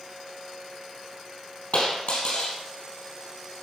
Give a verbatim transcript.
(no speech)